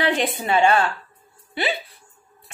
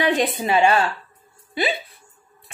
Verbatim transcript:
చేస్తున్నారా?